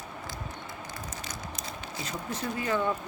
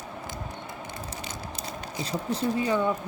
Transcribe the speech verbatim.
এই সব কিছু কি